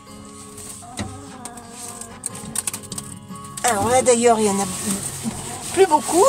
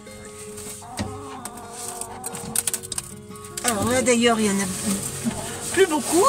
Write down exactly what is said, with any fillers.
Alors là d'ailleurs il y en a plus beaucoup.